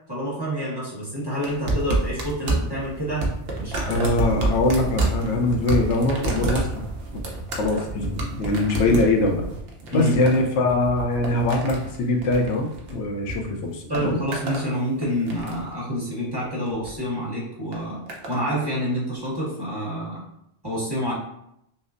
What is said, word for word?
طالما فاهم هي لنفسه، بس انت هل انت هتقدر تعيش وسط ناس بتعمل كده؟ مش انا هقول لك على حاجه. انا بالنسبه لي لو نطلب خلاص يعني مش باين لي اي دوله بس يعني ف يعني هبعت لك السي في بتاعي اهو وشوف لي فرصه. طيب خلاص ماشي، انا ممكن اخد السي في بتاعك كده واوصيهم عليك و... وانا عارف يعني ان انت شاطر فاوصيهم عليك.